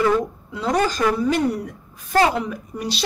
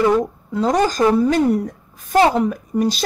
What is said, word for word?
نروحوا من فورم من